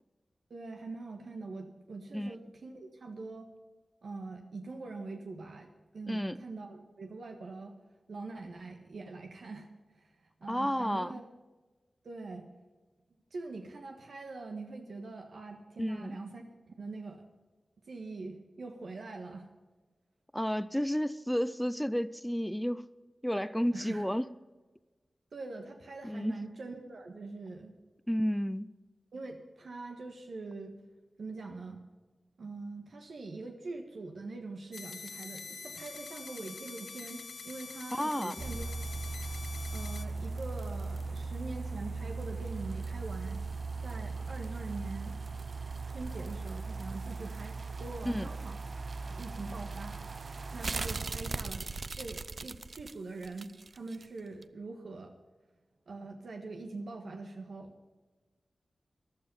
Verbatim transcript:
对，还蛮好看的。我我去的时候嗯听差不多，呃，以中国人为主吧。嗯，嗯，看到有一个外国的老奶奶也来看，啊、反哦，正对，就是你看他拍的，你会觉得啊，天呐，嗯。两三年前的那个记忆又回来了。呃，就是死死去的记忆又又来攻击我了。对的，他拍的还蛮嗯真的，就是嗯因为他就是怎么讲呢？嗯，他是以一个剧组的那种视角去拍的，他拍的像个伪纪录片，因为他是局啊，限于呃一个十年前拍过的电影没拍完，在二零二零年春节的时候他想要继续拍，结果刚嗯好疫情爆发，那他就拍下了这剧剧组的人他们是如何呃在这个疫情爆发的时候